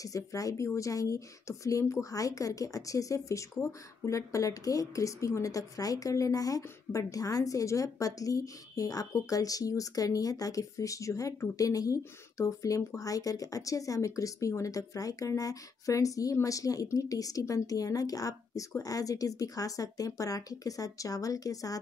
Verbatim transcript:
अच्छे से फ्राई भी हो जाएंगी। तो फ्लेम को हाई करके अच्छे से फ़िश को उलट पलट के क्रिस्पी होने तक फ्राई कर लेना है। बट ध्यान से जो है पतली आपको कलछी यूज़ करनी है ताकि फ़िश जो है टूटे नहीं। तो फ्लेम को हाई करके अच्छे से हमें क्रिस्पी होने तक फ्राई करना है। फ्रेंड्स, ये मछलियाँ इतनी टेस्टी बनती हैं ना कि आप इसको एज़ इट इज़ भी खा सकते हैं, पराठे के साथ, चावल के साथ,